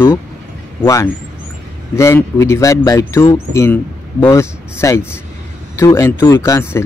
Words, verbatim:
to one. Then we divide by two in both sides. two and two will cancel.